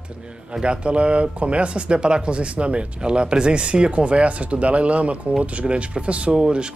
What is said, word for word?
A gata ela começa a se deparar com os ensinamentos. Ela presencia conversas do Dalai Lama com outros grandes professores,